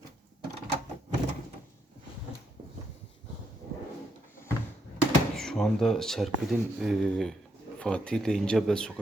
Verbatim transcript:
Şu anda Serpil'in e, Fatih ile İnce Bel Sokak